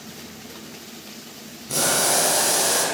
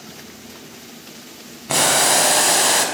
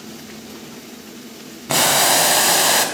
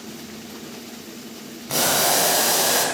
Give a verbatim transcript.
(no speech)